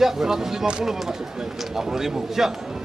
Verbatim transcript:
Siap, seratus lima puluh Bapak. enam puluh ribu. Siap.